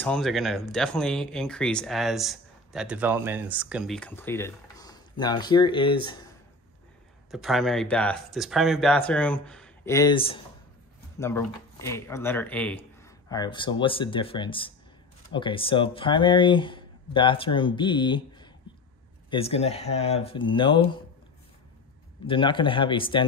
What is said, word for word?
homes are gonna definitely increase as that development is gonna be completed. Now here is the primary bath. This primary bathroom is number A, or letter A. All right, so what's the difference? Okay, so primary bathroom B is gonna have no, they're not gonna have a standard